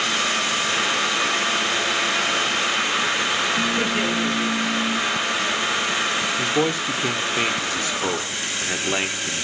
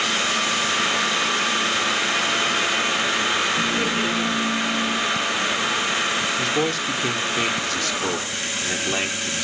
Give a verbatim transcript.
His voice became faint as he spoke, and at length